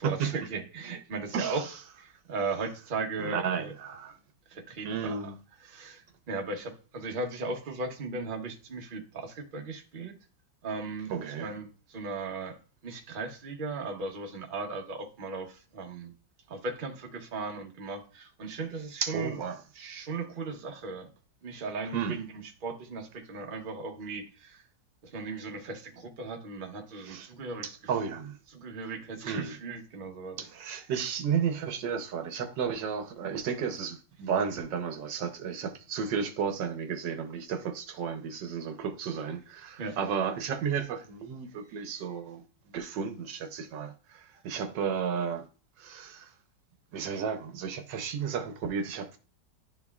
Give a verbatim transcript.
Okay. Ich meine, das ist ja auch äh, heutzutage Nein. vertretbar. Mm. Ja, aber ich habe, also ich, als ich aufgewachsen bin, habe ich ziemlich viel Basketball gespielt. Ähm, okay. Ich meine, so einer, nicht Kreisliga, aber sowas in der Art, also auch mal auf, ähm, auf Wettkämpfe gefahren und gemacht. Und ich finde, das ist schon, oh, schon eine coole Sache. Nicht allein hm. wegen dem sportlichen Aspekt, sondern einfach auch irgendwie, dass man irgendwie so eine feste Gruppe hat und man hat so ein Zugehörigkeitsgefühl. Oh, ja. Zugehörigkeitsgefühl, hm. genau sowas. Ich, nee, ich verstehe das voll. Ich habe, glaube ich, auch, ich denke, es ist Wahnsinn, wenn man sowas hat. Ich habe zu viele Sportanime gesehen, um nicht davon zu träumen, wie es ist, in so einem Club zu sein. Ja. Aber ich habe mich einfach nie wirklich so gefunden, schätze ich mal. Ich habe, äh, wie soll ich sagen, so ich habe verschiedene Sachen probiert. Ich habe